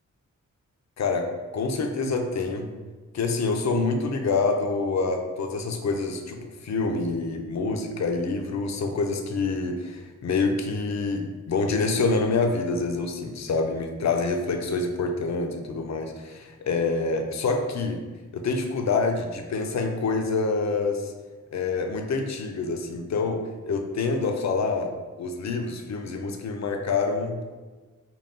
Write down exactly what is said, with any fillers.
Cara, com certeza tenho, porque assim, eu sou muito ligado a todas essas coisas, tipo filme, música e livro, são coisas que meio que vão direcionando minha vida, às vezes eu sinto, sabe? Me trazem reflexões importantes e tudo mais. É, só que eu tenho dificuldade de pensar em coisas é, muito antigas, assim, então eu tendo a falar os livros, filmes e música que me marcaram